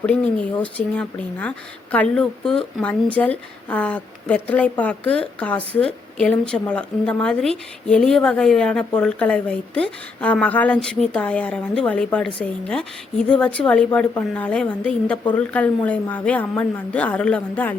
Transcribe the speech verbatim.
அப்படின்னு நீங்கள் யோசிச்சிங்க அப்படின்னா கல்லுப்பு, மஞ்சள், வெத்தலைப்பாக்கு, காசு, எலுமிச்சம்பழம் இந்த மாதிரி எளிய வகையான பொருட்களை வைத்து மகாலட்சுமி தாயாரை வந்து வழிபாடு செய்யுங்க. இது வச்சு வழிபாடு பண்ணாலே வந்து இந்த பொருட்கள் மூலயமாவே அம்மன் வந்து அருளை வந்து